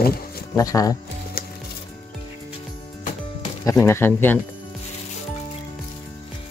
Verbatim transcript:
นะคะแป๊บหนึ่งนะคะเพื่อน